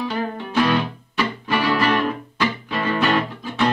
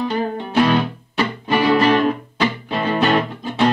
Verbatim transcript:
(no speech)